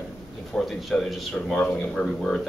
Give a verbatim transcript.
and forth with each other, just sort of marveling at where we were at that